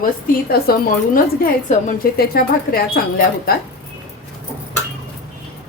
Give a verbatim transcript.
व्यवस्थित असं मळूनच घ्यायचं, म्हणजे त्याच्या भाकऱ्या चांगल्या होतात.